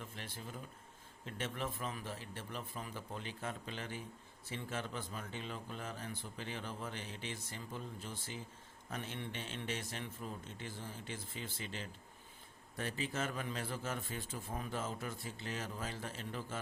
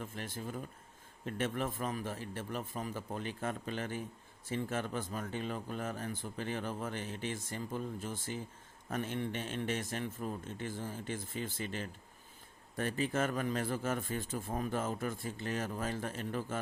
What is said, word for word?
Falciparum. It developed from the it developed from the polycarpillary syncarpus multilocular and superior ovary. It is simple, juicy, and indehiscent fruit. It is uh, it is fifth-seeded. The epicarp and mesocarp fuse to form the outer thick layer, while the endocarp